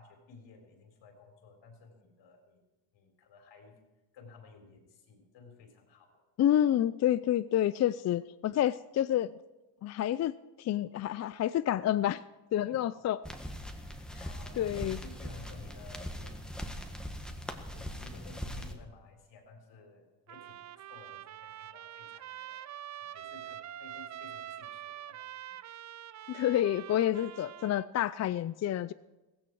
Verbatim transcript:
学毕业了，已经出来工作了，但是你的你你可能还跟他们有联系，这是非常好的。嗯，对对对，确实，我在就是还是挺还还还是感恩吧，只能这么说。对，对的，对的。呃，虽然我不在马来西亚，但是也挺不错的。我今天听到非常的，也是很非非非常有兴趣。对，我也是真真的大开眼界了，就